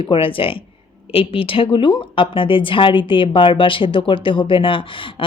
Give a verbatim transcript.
করা যায়। এই পিঠাগুলো আপনাদের ঝাড়িতে বারবার সেদ্ধ করতে হবে না,